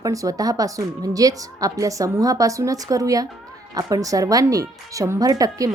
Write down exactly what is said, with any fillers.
आपण स्वतःपासून म्हणजेच आपल्या समूहापासूनच करूया. आपण सर्वांनी शंभर टक्के